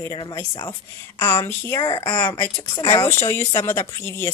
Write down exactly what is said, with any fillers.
on myself. Um, here, um, I took some I out. will show you some of the previous